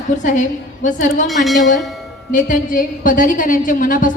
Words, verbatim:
ठाकूर साहेब व सर्व मान्यवर नेत्यांचे पदाधिकाऱ्यांचे मनापासून